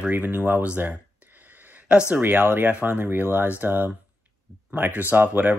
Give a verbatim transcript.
never even knew I was there. That's the reality. I finally realized uh, Microsoft, whatever